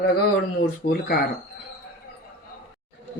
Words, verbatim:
అలాగా ఒక మూడు స్పూన్లు కారం,